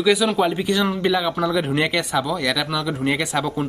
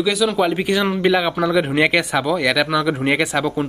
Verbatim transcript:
education qualification বিলাক আপোনালোকে ধুনীয়াকৈ চাব ইয়াতে আপোনালোকে ধুনীয়াকৈ চাব কোন